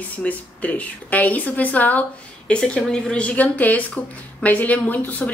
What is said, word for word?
esse trecho. É isso, pessoal. Esse aqui é um livro gigantesco, mas ele é muito sobre